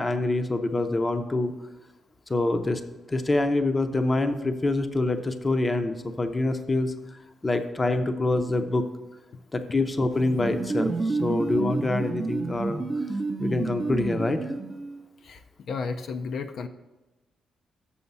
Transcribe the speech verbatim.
angry, so because they want to, so they, they stay angry because their mind refuses to let the story end. So forgiveness feels like trying to close the book that keeps opening by itself. So do you want to add anything, or we can conclude here, right? Yeah, it's a great con-